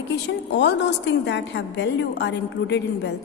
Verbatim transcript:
All those things that have value are included in wealth.